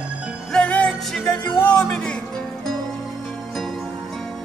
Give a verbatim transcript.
le leggi degli uomini